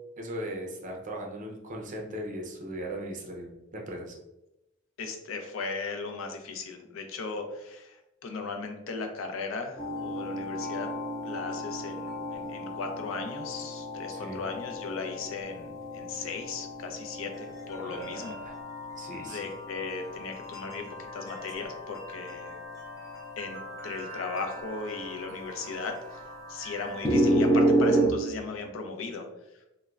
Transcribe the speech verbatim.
Eso de estar trabajando en un call center y estudiar administración de empresas. Este fue lo más difícil. De hecho, pues normalmente la carrera o la universidad la haces en, en, en cuatro años, tres, cuatro Sí. años. Yo la hice en, en seis, casi siete, por lo mismo, Ah, sí, sí. de que tenía que tomar bien poquitas materias porque entre el trabajo y la universidad sí era muy difícil. Y aparte para ese entonces ya me habían promovido.